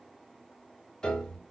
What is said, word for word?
(no speech)